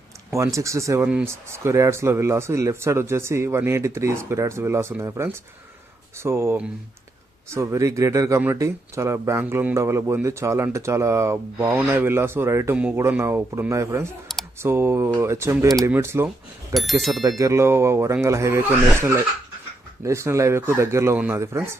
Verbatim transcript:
One sixty seven square యార్డ్స్లో villas. ఈ left side వచ్చేసి one eighty three square yards villas ఉన్నాయి friends. So so very greater community, చాలా బ్యాంక్లో కూడా available ఉంది. చాలా అంటే చాలా బాగున్నాయి విల్లాస్. రైట్ మూవ్ కూడా నా ఇప్పుడు ఉన్నాయి ఫ్రెండ్స్. సో హెచ్ఎండిఏ లిమిట్స్లో గట్కేసర్ దగ్గరలో, వరంగల్ హైవేకు, నేషనల్ నేషనల్ హైవేకు దగ్గరలో ఉన్నది ఫ్రెండ్స్.